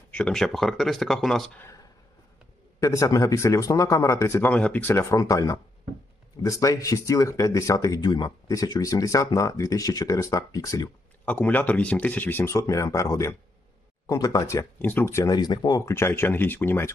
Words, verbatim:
Що там ще по характеристиках у нас? п'ятдесят мегапікселів основна камера, тридцять два мегапікселя фронтальна. Дисплей шість цілих п'ять десятих дюйма, тисяча вісімдесят на дві тисячі чотириста пікселів. Акумулятор вісім тисяч вісімсот мАч. Комплектація. Інструкція на різних мовах, включаючи англійську, німецьку,